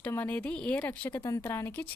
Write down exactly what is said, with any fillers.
అనేది ఏ రక్షక తంత్రానికి